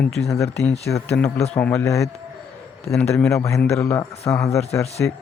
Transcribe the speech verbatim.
पंचवीस हजार तीनशे सत्त्याण्णव प्लस फॉर्म आले आहेत. त्याच्यानंतर मीरा भाईंदरला सहा हजार चारशे